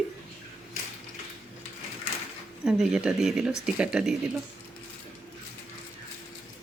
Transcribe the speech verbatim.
এটা দিয়ে দিল, স্টিকারটা দিয়ে দিল।